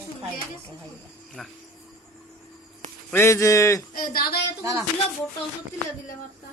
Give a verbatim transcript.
না এই যে দাদা এত ছিল বড়টা ওষুধ দিলে দিলে মাত্রা